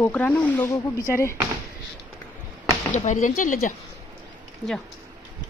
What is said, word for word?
ठोकरा ना उन लोगों को बेचारे। जा बाहर जान, चल जा जा।